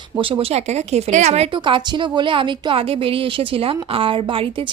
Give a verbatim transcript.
বসে বসে একা একা খেয়ে ফেলেছিলাম। আমার একটু কাজ ছিল বলে আমি একটু আগে বেরিয়ে এসেছিলাম আর বাড়িতে